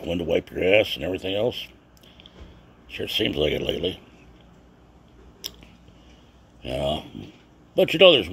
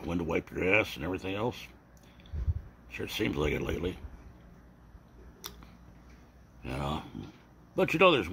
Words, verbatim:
When to wipe your ass and everything else. Sure seems like it lately. Yeah. But you know, there's